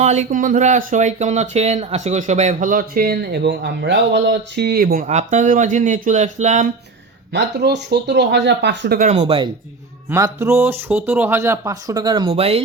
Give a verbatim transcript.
আসসালামু আলাইকুম বন্ধুরা, সবাই কেমন আছেন? আশা করি সবাই ভালো আছেন এবং আমরাও ভালো আছি এবং আপনাদের মাঝে নিয়ে চলে আসলাম মাত্র সতেরো হাজার পাঁচশো টাকার মোবাইল। মাত্র সতেরো হাজার পাঁচশো টাকার মোবাইল